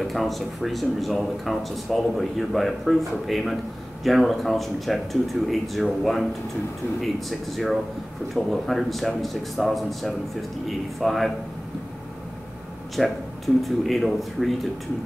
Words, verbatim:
Accounts of Friesen, resolve accounts as followed, but hereby approved for payment. General accounts from check two two eight zero one to two two eight six zero for a total of one hundred seventy-six thousand seven hundred fifty dollars and eighty-five cents. Check two two eight zero three to two